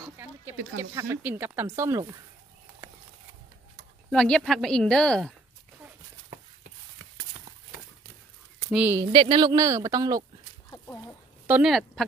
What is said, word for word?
เก็บเก็บผักมากินกับตำส้มลูกลองเย็บผักมาอิงเด้อนี่เด็ดนะลูกเนอร์ไม่ต้องลูกต้นนี่แหละผัก